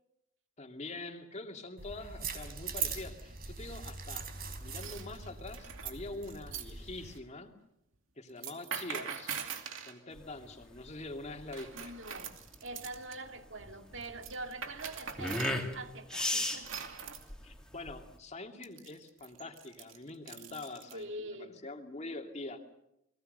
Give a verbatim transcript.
También creo que son todas, o sea, muy parecidas. Yo te digo, hasta mirando más atrás, había una viejísima que se llamaba Cheers, con Ted Danson. No sé si alguna vez la viste. No, esa no la recuerdo, pero yo recuerdo que hacia Bueno, Seinfeld es fantástica, a mí me encantaba Seinfeld, me Sí. parecía muy divertida.